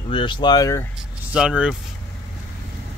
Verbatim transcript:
rear slider, sunroof.